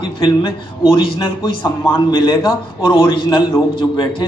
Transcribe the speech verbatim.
की फिल्म में ओरिजिनल को ही सम्मान मिलेगा और ओरिजिनल लोग जो बैठे